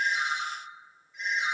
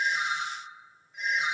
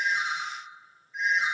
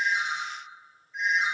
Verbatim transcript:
(no speech)